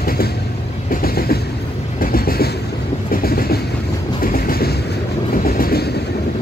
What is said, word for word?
(no speech)